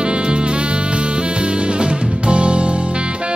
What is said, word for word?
(no speech)